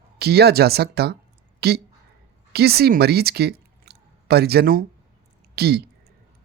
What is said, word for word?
किया जा सकता कि किसी मरीज के परिजनों की